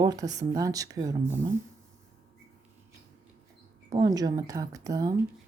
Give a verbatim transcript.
Ortasından çıkıyorum bunun. Boncuğumu taktım.